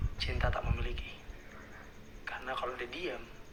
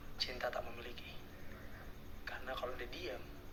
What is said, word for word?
cinta tak memiliki. Karena kalau dia diam,